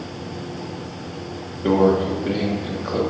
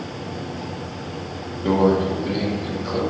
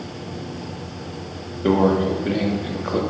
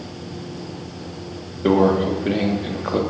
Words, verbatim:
Door opening and closing.